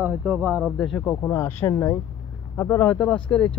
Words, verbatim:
হয়তো বা আরব দেশে কখনো আসেন নাই, আপনারা হয়তো আজকের এই